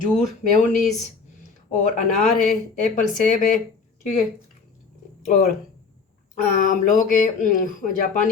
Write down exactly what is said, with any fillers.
खजूर, मेयोनीज़ और अनार है, एप्पल सेब है, ठीक है, और हम लोग के जापानी